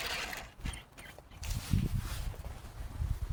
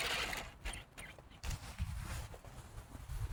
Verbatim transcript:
(no speech)